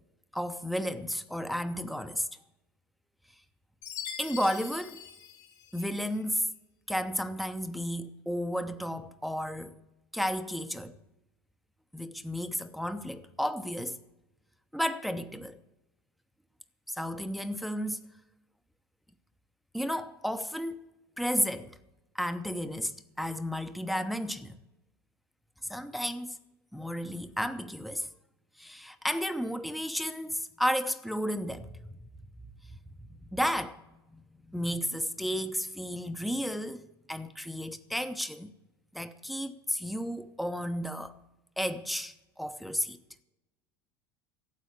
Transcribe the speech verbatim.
of villains or antagonists. In Bollywood, villains can sometimes be over the top or caricatured, which makes a conflict obvious but predictable. South Indian films, you know, often present antagonist as multidimensional, sometimes morally ambiguous, and their motivations are explored in depth. That makes the stakes feel real and create tension that keeps you on the edge of your seat.